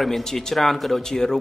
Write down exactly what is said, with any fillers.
Miền chỉ tràn cái đồ chỉ